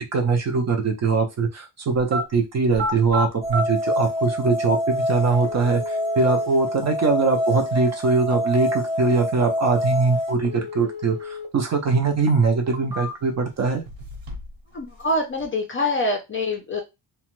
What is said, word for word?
करना शुरू कर देते हो, आप फिर सुबह तक देखते ही रहते हो, आप अपनी जो जो आपको सुबह जॉब पे भी जाना होता है, फिर आपको होता है ना कि अगर आप बहुत लेट सोए हो तो आप लेट उठते हो या फिर आप आधी नींद पूरी करके उठते हो, तो उसका कहीं न कहीं नेगेटिव इम्पैक्ट भी पड़ता है। हाँ, बहुत मैंने देखा है अपने अ